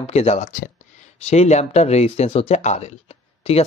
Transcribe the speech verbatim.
ল্যাম্পকে জ্বালাচ্ছেন, সেই ল্যাম্পটার রেজিস্ট্যান্স হচ্ছে আর এল। ঠিক আছে।